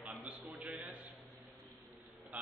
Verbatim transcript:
underscore J S.